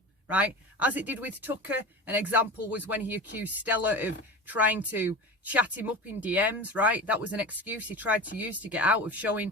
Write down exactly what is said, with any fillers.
right? As it did with Tucker. An example was when he accused Stella of trying to chat him up in D Ms, right? That was an excuse he tried to use to get out of showing